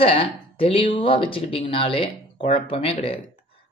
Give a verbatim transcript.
தெளிவாக வச்சுக்கிட்டிங்கனாலே குழப்பமே கிடையாது.